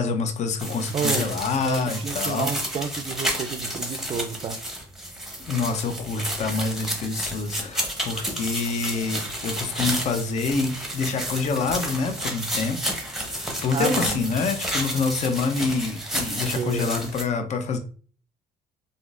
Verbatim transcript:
fazer umas coisas que eu consigo congelar oh, e tal. Um tanto de receita de preguiçoso, tá? Nossa, eu curto, tá? Mais de preguiçoso. Porque eu costumo fazer e deixar congelado, né? Por um tempo. Por um ah, tempo assim, né? Tipo no final de semana e, e deixar congelado pra, pra fazer